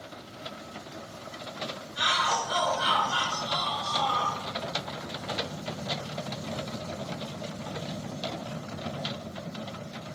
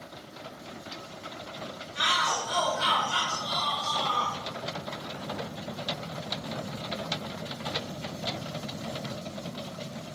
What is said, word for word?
(no speech)